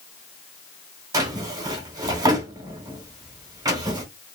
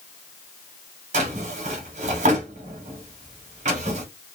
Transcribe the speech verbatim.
(no speech)